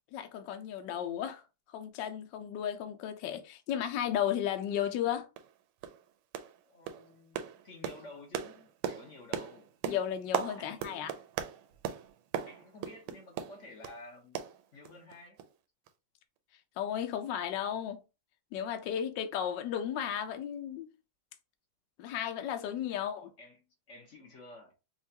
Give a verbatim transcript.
Lại còn có nhiều đầu á, không chân, không đuôi, không cơ thể. Nhưng mà hai đầu thì là nhiều chưa? Thì nhiều đầu chứ, có nhiều đầu. Nhiều là nhiều hơn cả hai à? Anh cũng không biết, nhưng mà cũng có thể là nhiều hơn hai. Thôi không phải đâu. Nếu mà thế thì cây cầu vẫn đúng mà, vẫn hai vẫn là số nhiều. Em em chịu chưa?